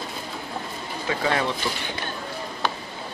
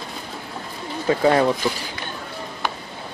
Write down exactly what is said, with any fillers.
Такая вот тут